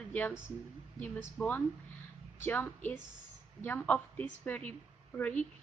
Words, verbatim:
James James Bond jump is jump off this very bridge